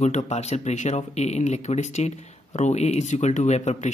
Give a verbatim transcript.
equal to partial pressure of A in liquid state. Rho A is equal to vapor pressure.